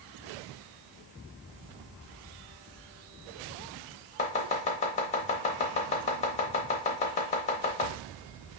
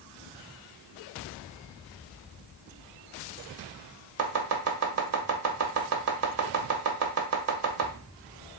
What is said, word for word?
(no speech)